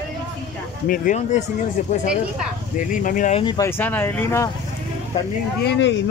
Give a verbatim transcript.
¿De dónde es, señores? ¿Se puede saber? De Lima. De Lima, mira, es mi paisana de Lima. También viene y no